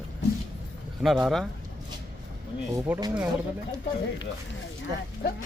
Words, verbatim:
అన్న రారా పోవటం కనబడుతుంది.